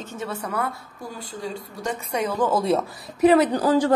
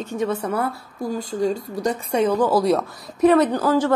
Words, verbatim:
ikinci basamağı bulmuş oluyoruz. Bu da kısa yolu oluyor. Piramidin onuncu